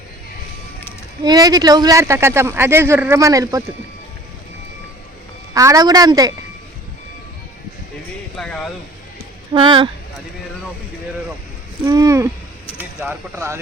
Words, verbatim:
నేనైతే ఇట్లా ఊగులాడతా కథం, అదే జుర్రమని వెళ్ళిపోతుంది. ఆడ కూడా అంతే.